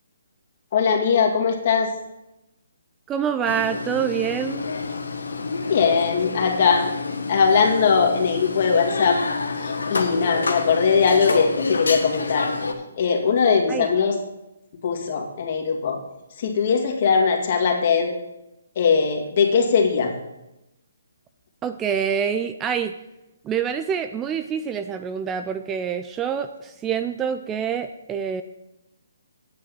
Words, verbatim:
Hola amiga, ¿cómo estás? ¿Cómo va? ¿Todo bien? Bien, acá, hablando en el grupo de WhatsApp y nada, me acordé de algo que después te quería comentar. Eh, uno de mis Ay, amigos puso en el grupo, si tuvieses que dar una charla TED, eh, ¿de qué sería? ok. Ay, me parece muy difícil esa pregunta porque yo siento que eh,